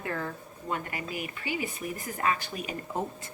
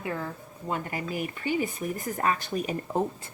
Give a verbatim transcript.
Another one that I made previously. This is actually an oat